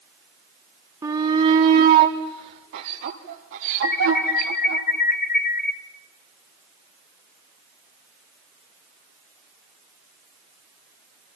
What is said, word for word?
(no speech)